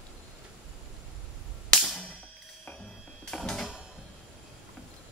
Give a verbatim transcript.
(no speech)